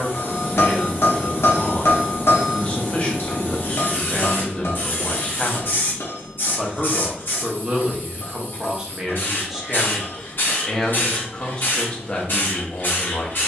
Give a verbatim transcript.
and the sufficiency that's found in the wife's house. But her dog, her Lily, had come across to me and she was scanning, and as a consequence of that meeting, all her life